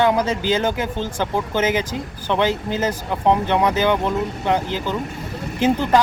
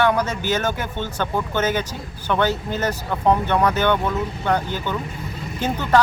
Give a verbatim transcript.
আমাদের বিএলওকে full support করে গেছি, সবাই মিলে ফর্ম জমা দেওয়া বলুন বা ইয়ে করুন, কিন্তু